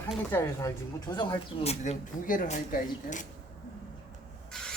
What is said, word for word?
한 개짜리 살지 뭐 조성할 줄 모르는데 두 개를 하니까 이게 되나?